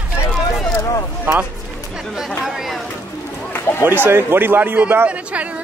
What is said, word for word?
Huh? How are you? What'd he say? What'd he lie to you about?